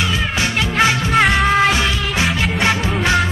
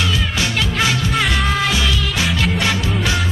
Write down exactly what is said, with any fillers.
(no speech)